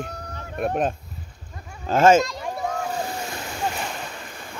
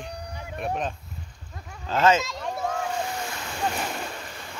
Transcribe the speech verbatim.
Pera, pera. Ah, hai.